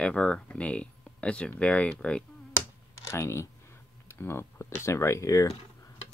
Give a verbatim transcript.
ever made. It's very, very tiny. I'm gonna put this in right here.